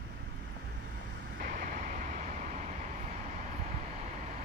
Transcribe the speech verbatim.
(no speech)